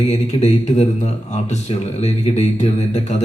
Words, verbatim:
എനിക്ക് ഡേറ്റ് തരുന്ന ആർട്ടിസ്റ്റുകൾ അല്ലെങ്കിൽ എനിക്ക് ഡേറ്റ് തരുന്ന എൻ്റെ കഥ